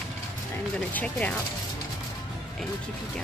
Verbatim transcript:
I'm going to check it out and keep you guys